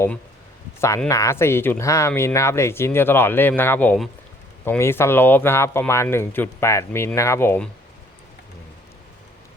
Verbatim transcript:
ผมสันหนา สี่จุดห้า มิลนะครับเหล็กชิ้นเดียวตลอดเล่มนะครับผมตรงนี้สโลปนะครับประมาณ หนึ่งจุดแปด มิลนะครับผม